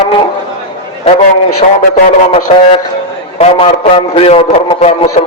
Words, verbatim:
এবং সমবেত উলামা মাশায়েখ, আমার প্রাণপ্রিয় ধর্মপ্রাণ মুসলমান